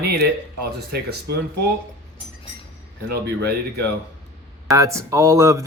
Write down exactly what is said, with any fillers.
need it, I'll just take a spoonful and it'll be ready to go. That's all of